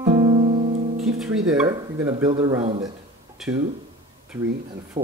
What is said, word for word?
Keep three there. You're going to build around it. Two, three, and four.